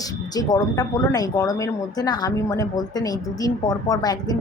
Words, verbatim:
যে গরমটা পড়লো না, এই গরমের মধ্যে না আমি মানে বলতে নেই দুদিন পর পর বা একদিন